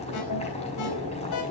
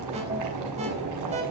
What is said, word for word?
(no speech)